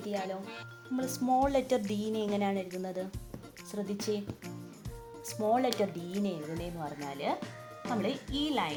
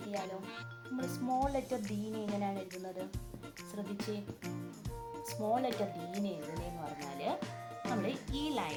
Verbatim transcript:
എഴുതിയാലോ? നമ്മൾ small letter ഡീനെ എങ്ങനെയാണ് എഴുതുന്നത്? ശ്രദ്ധിച്ചേ, സ്മോൾ ലെറ്റർ ഡീനെ എഴുതുന്നതെന്ന് പറഞ്ഞാൽ നമ്മൾ ഈ ലൈൻ